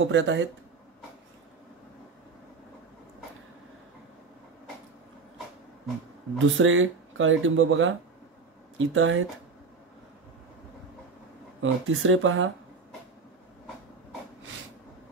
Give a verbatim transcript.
कोपऱ्यात आहेत. दुसरे काळे टिंब बघा इथं आहेत. तिसरे पहा